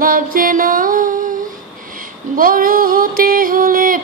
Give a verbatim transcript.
ভাবছে না বড় হতে হলে